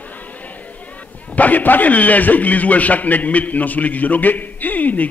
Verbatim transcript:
Pas que les églises où chaque nègre met dans sous l'église, donc une